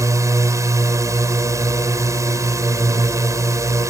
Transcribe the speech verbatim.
(no speech)